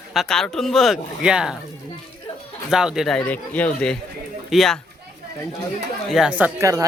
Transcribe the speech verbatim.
हा कार्टून बघ या जाऊ दे डायरेक्ट येऊ दे या या सत्कार